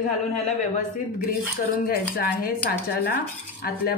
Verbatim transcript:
घालून ह्याला व्यवस्थित ग्रीस करून घ्यायचं आहे साच्याला आतल्या